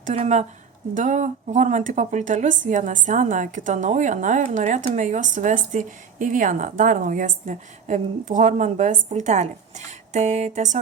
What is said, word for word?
Turime du Horman tipo pultelius, vieną seną, kitą naują, na ir norėtume juos suvesti į vieną, dar naujesnį Horman B S pultelį. Tai tiesiog